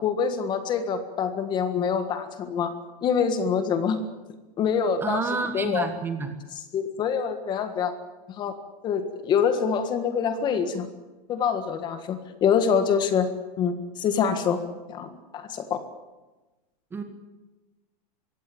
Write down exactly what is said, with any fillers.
我为什么这个百分点我没有达成吗？因为什么什么没有当时啊，明白明白。所以我怎样怎样，然后就是有的时候甚至会在会议上汇报的时候这样说，有的时候就是嗯私下说这样打小报。嗯。